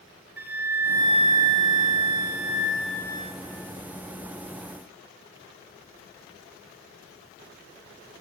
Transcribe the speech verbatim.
(no speech)